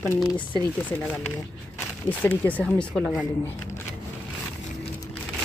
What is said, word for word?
पन्नी इस तरीके से लगा लिया, इस तरीके से हम इसको लगा लेंगे।